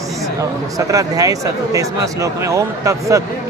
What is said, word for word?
सत्रह अध्याय सत्ताईसवां श्लोक में ओम तत्सत